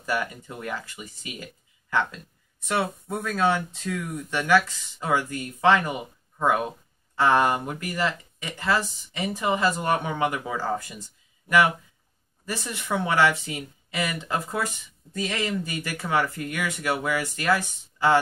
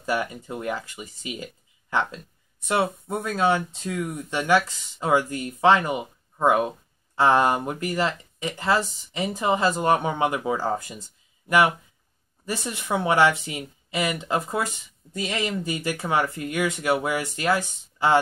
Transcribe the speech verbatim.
that until we actually see it happen. So moving on to the next, or the final pro, um, would be that it has, Intel has a lot more motherboard options. Now, this is from what I've seen, and of course, the A M D did come out a few years ago, whereas the, uh,